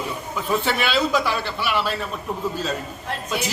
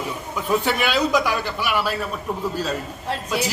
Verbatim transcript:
Social media એવું જ બતાવે કે ફલાણા ભાઈને એટલું બધું બિલ આવી ગયું. પછી